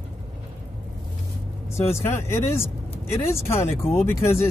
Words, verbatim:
So it's kind of, it is, it is kind of cool because it